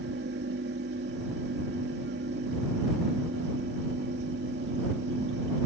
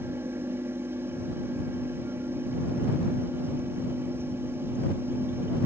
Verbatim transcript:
(no speech)